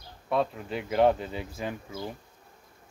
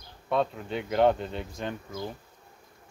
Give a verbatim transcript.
patruzeci de grade, de exemplu,